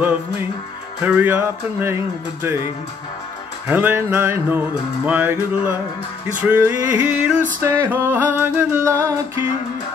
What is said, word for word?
love me, hurry up and name the day. And then I know that my good luck is really here to stay. Oh, how good lucky.